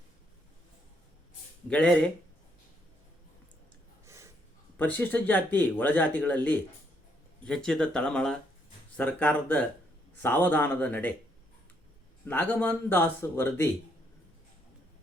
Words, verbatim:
ಗೆಳೆಯರೇ, ಪರಿಶಿಷ್ಟ ಜಾತಿ ಒಳಜಾತಿಗಳಲ್ಲಿ ಹೆಚ್ಚಿದ ತಳಮಳ, ಸರ್ಕಾರದ ಸಾವಧಾನದ ನಡೆ, ನಾಗಮನ್ ದಾಸ್ ವರದಿ